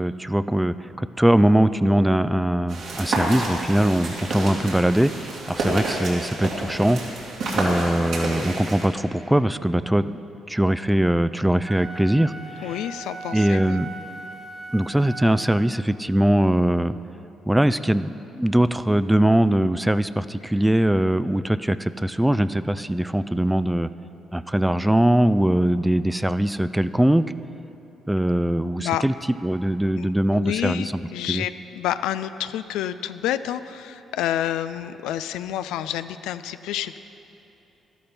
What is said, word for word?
Heu, tu vois que que toi, au moment où tu demandes un un un service, au final, on on t'envoie un peu balader. Alors c'est vrai que c'est ça peut être touchant, heu, on comprend pas trop pourquoi parce que, bah, toi, tu aurais fait, heu, tu l'aurais fait avec plaisir Oui, sans et penser, oui. hem, donc ça, c'était un service effectivement, heu, voilà. Est-ce qu'il y a d'autres demandes ou services particuliers, heu, où toi, tu accepterais souvent? Je ne sais pas si des fois on te demande, heu, un prêt d'argent ou, heu, des des services quelconques, heu, ou c'est Bah, quel type de de de demande de oui, service en particulier? j'ai bah, un autre truc, heu, tout bête, hein, hem, heu, c'est moi enfin, j'habite un petit peu je suis